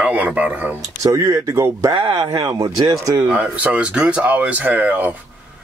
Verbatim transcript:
I want to buy the hammer. So you had to go buy a hammer just to... I, so it's good to always have